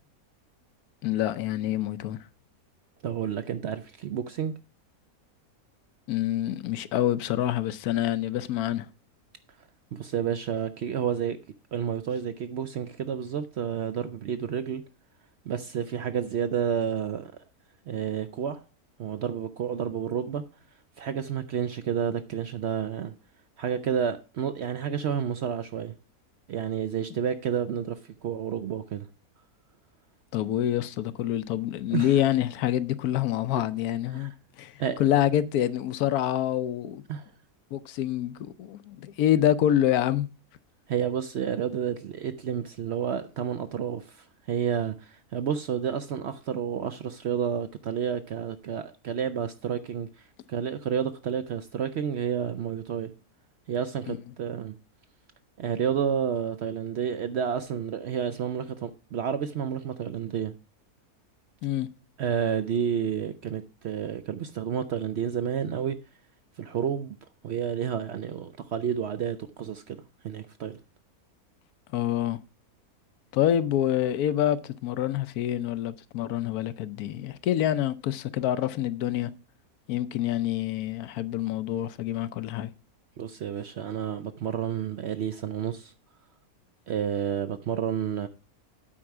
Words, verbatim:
لا، يعني ايه موي تاي؟ طب اقول لك، انت عارف الكيك بوكسنج؟ مم، مش قوي بصراحة، بس انا يعني بسمع عنها. بص يا باشا، كي هو زي الماي تاي، زي كيك بوكسنج كده بالظبط، آه، ضرب بالايد والرجل. بس في حاجات زيادة. آه، كوع، وضرب بالكوع وضرب بالركبة. في حاجة اسمها كلينش كده، ده الكلينش ده حاجة كده، نو- يعني حاجة شبه المصارعة شوية. يعني زي اشتباك كده، بنضرب فيه كوع وركبة وكده. طب وايه يا اسطى ده كله؟ طب ليه يعني الحاجات دي كلها مع بعض يعني؟ آه، كلها حاجات يعني مصارعة وبوكسينج و... ايه ده كله يا عم؟ هي بص، يا رياضة الايت ليمبس اللي هو تمن أطراف. هي هي بص، دي أصلا أخطر وأشرس رياضة قتالية ك... ك... كلعبة سترايكنج. كل- كرياضة قتالية كسترايكنج، هي الماي تاي. هي أصلا مم. كانت آه، رياضة تايلاندية. ده أصلا هي اسمها ملاكمة، بالعربي اسمها ملاكمة تايلاندية. مم. آه، دي كانت آه، كانوا بيستخدموها التايلانديين زمان قوي في الحروب. وهي ليها يعني تقاليد وعادات وقصص كده هناك في تايلاند. اه. طيب وايه بقى بتتمرنها فين، ولا بتتمرنها بالك قد ايه؟ احكي لي يعني عن قصة كده، عرفني الدنيا، يمكن يعني احب الموضوع فاجي معاك كل حاجة. بص يا باشا، أنا بتمرن بقالي سنة ونص. أه بتمرن